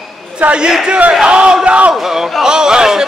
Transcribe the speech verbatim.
So you do it. Oh no! Uh-oh. Oh, uh-oh.